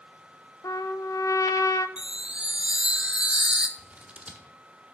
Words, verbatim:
(no speech)